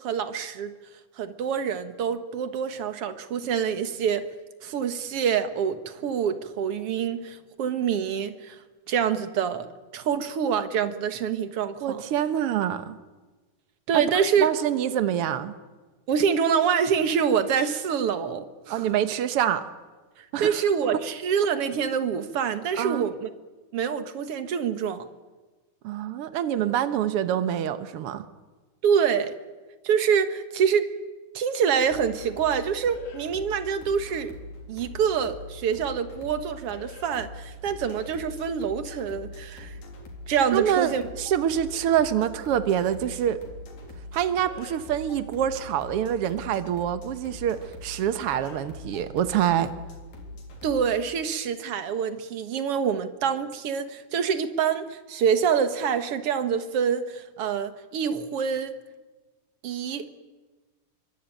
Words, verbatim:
和老师，很多人都多多少少出现了一些腹泻、呕吐、头晕、昏迷这样子的抽搐啊，这样子的身体状况。我天哪！对，但是当时你怎么样？不幸中的万幸是我在四楼。哦，你没吃上。就是我吃了那天的午饭，但是我没没有出现症状。啊，那你们班同学都没有是吗？对，就是其实听起来也很奇怪，就是明明大家都是一个学校的锅做出来的饭，但怎么就是分楼层这样的出现？是不是吃了什么特别的？就是它应该不是分一锅炒的，因为人太多，估计是食材的问题，我猜。对，是食材问题，因为我们当天就是一般学校的菜是这样子分，呃，一荤一